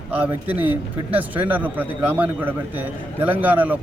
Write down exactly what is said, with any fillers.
ఆ వ్యక్తిని ఫిట్నెస్ ట్రైనర్ను ప్రతి గ్రామానికి కూడా పెడితే తెలంగాణలో